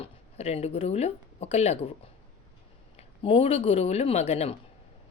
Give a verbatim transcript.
రెండు గురువులు ఒక లఘువు. మూడు గురువులు మగనం.